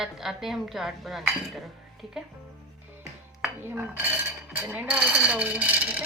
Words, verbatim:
आते हैं हम चाट बनाने की तरफ। ठीक है, ये हम चने डालते हैं बाउल में। ठीक है,